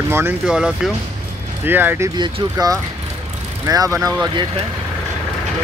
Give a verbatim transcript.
Good morning to all of you. ये I T B H U का नया बना हुआ गेट है।